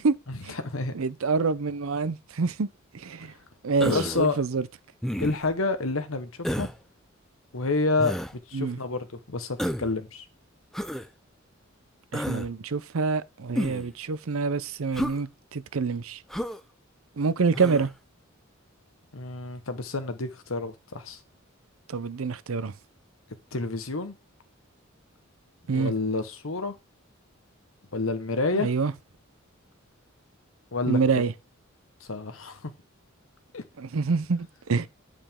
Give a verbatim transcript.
تمام. يتقرب من معاند. يا ماشي، قول اسطى، فزرتك. ايه الحاجة اللي احنا بنشوفها وهي مم. بتشوفنا برضو بس ما بتتكلمش؟ احنا بنشوفها وهي بتشوفنا بس ما بتتكلمش. ممكن الكاميرا. مم، طب استنى اديك اختيارات احسن. طب اديني اختيارات. التلفزيون مم. ولا الصورة ولا المراية ايوه، ولا الكتاب؟ المراية. صح.